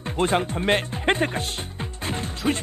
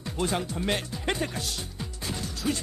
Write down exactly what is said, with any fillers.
보상 판매 혜택까지.